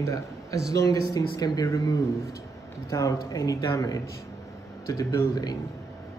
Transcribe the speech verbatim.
that as long as things can be removed without any damage to the building,